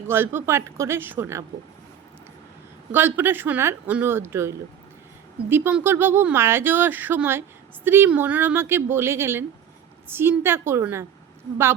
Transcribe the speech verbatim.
গল্প পাঠ করে শোনাবো। গল্পটা শোনার অনুরোধ রইল। দীপঙ্করবাবু মারা যাওয়ার সময় স্ত্রী মনোরমাকে বলে গেলেন, চিন্তা করো না, বাবু